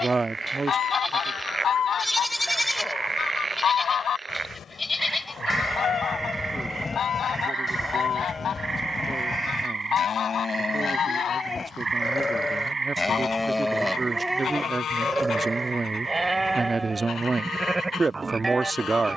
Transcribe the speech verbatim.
Right. Most together with the various movements of pro and before the arguments were gone over again, after which the debate urged every argument in his own way and at his own length. Trip for more cigars.